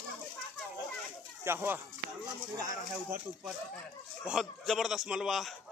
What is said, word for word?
क्या हुआ? आ रहा है उधर ऊपर, बहुत जबरदस्त मलबा।